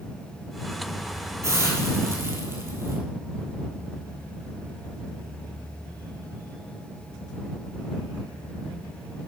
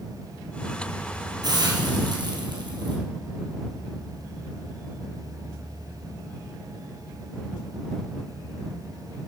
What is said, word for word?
(no speech)